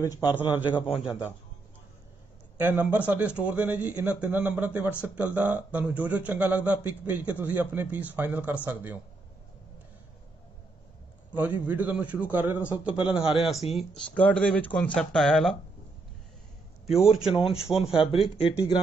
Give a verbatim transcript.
ਵਿੱਚ ਪਾਰਸਲ ਹਰ ਜਗ੍ਹਾ ਪਹੁੰਚ ਜਾਂਦਾ। ਇਹ ਨੰਬਰ ਸਾਡੇ ਸਟੋਰ ਦੇ ਨੇ ਜੀ, ਇਹਨਾਂ ਤਿੰਨਾਂ ਨੰਬਰਾਂ ਤੇ WhatsApp ਚੱਲਦਾ। ਤੁਹਾਨੂੰ ਜੋ ਜੋ ਚੰਗਾ ਲੱਗਦਾ ਪਿਕ ਭੇਜ ਕੇ ਤੁਸੀਂ ਆਪਣੇ ਪੀਸ ਫਾਈਨਲ ਕਰ ਸਕਦੇ ਹੋ। ਲਓ ਜੀ, ਵੀਡੀਓ ਤੁਹਾਨੂੰ ਸ਼ੁਰੂ ਕਰ ਰਹੇ ਤਾਂ ਸਭ ਤੋਂ ਪਹਿਲਾਂ ਦਿਖਾ ਰਹੇ ਹਾਂ ਅਸੀਂ ਸਕਰਟ ਦੇ ਵਿੱਚ ਕਨਸੈਪਟ ਆਇਆ ਇਹਦਾ ਪਿਓਰ ਚਨੌਨ ਸ਼ਿਫੋਨ ਫੈਬਰਿਕ अस्सी ग्राम